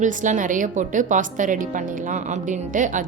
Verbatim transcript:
வெஜிடபிள்ஸ்லாம் நிறைய போட்டு pasta ready பண்ணிடலாம் அப்படின்ட்டு அது